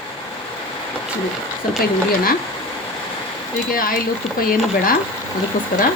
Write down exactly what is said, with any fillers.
ಸ್ವಲ್ಪ ಇದು ಉರಿಯೋಣ. ಇದಕ್ಕೆ ಆಯಿಲು ತುಪ್ಪ ಏನು ಬೇಡ, ಅದಕ್ಕೋಸ್ಕರ